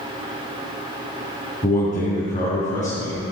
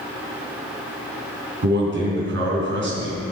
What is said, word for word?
One thing the crowd requested.